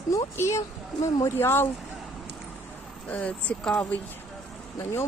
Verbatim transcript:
Ну і меморіал цікавий. На ньому